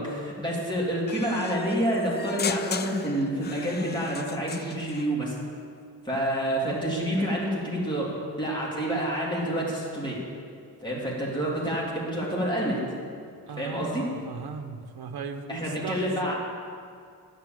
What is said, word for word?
بس القيمه العالميه نفترض يعني مثلا في المجال بتاعنا مثلا عايز تجيب شي مثلا، فانت الشي كان عامل ثلاثمية دولار، لا هتلاقيه بقى عامل دلوقتي ستمية، فاهم؟ فانت الدولار بتاعك قيمته تعتبر قلت، فاهم قصدي؟ اها احنا بنتكلم بقى